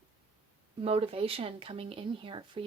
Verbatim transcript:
motivation coming in here for